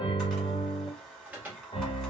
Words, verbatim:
(no speech)